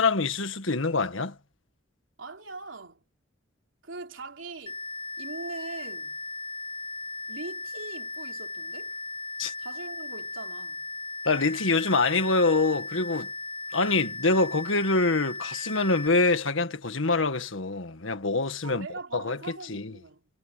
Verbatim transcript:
사람이 있을 수도 있는 거 아니야? 아니야. 그 자기 입는 리티 입고 있었던데? 자주 입는 거 있잖아. 나 리티 요즘 안 입어요. 그리고 아니 내가 거기를 갔으면은 왜 자기한테 거짓말을 하겠어. 그냥 어, 먹었으면 내가 먹었다고 봐도 했겠지. 사실이야.